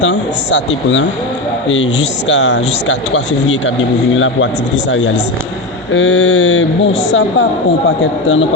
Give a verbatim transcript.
Tant ça te prend et jusqu'à jusqu'à trois février qu'a bien pour venir là pour activité ça réaliser. Euh, bon ça pas pour un paquet de temps